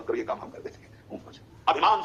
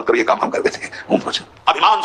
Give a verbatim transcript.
कभी ये काम हम कर देते हैं। अभिमान